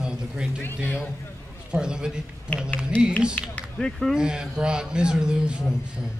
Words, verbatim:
Uh, the great Dick Dale, part Lebanese, part Lebanese and brought Miserlou from, from